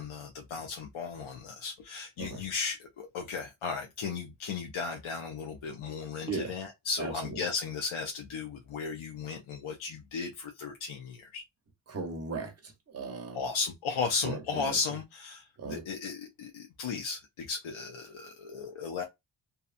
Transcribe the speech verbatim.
the the bouncing ball on this. You you sh okay, all right. Can you can you dive down a little bit more into Yeah, that? So I'm absolutely. guessing this has to do with where you went and what you did for thirteen years. Correct. Uh, Awesome, awesome, correct, exactly. awesome. The- Uh, i- i- i- please ex- uh, elaborate.